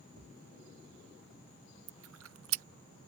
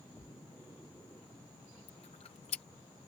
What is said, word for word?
(no speech)